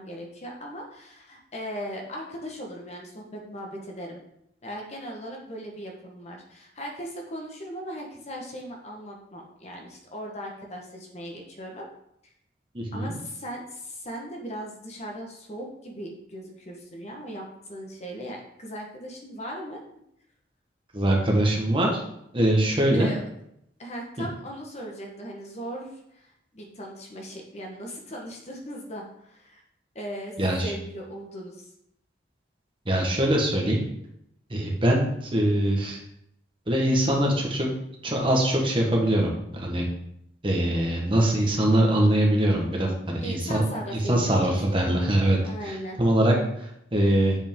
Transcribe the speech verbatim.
gerekiyor ama eee, arkadaş olurum yani sohbet muhabbet ederim. Yani genel olarak böyle bir yapım var. Herkesle konuşurum ama herkese her şeyimi anlatmam. Yani işte orada arkadaş seçmeye geçiyorum. Hı Ama hı. sen sen de biraz dışarıdan soğuk gibi gözükürsün ya o yaptığın şeyle. Yani kız arkadaşın var mı? Kız arkadaşım var. Ee, şöyle. Ve heh, Hı. tam onu soracaktım. Hani zor bir tanışma şekli. Yani nasıl tanıştınız da e, Ya, ş- sevgili oldunuz? ya şöyle söyleyeyim. Ee, ben e, böyle insanlar çok çok çok az çok şey yapabiliyorum. Hani e, nasıl insanlar anlayabiliyorum. Biraz hani İnsan insan sarrafı insan yapıyorsun. sarrafı derler. Evet. Tam Aynen. olarak e,